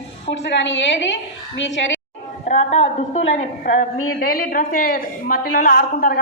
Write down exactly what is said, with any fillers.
foods కానీ ఏది మీ శరీరం తర్వాత దుస్తులని మీ డైలీ డ్రెస్ మట్టిలో ఆడుకుంటారు